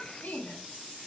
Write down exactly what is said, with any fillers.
Penis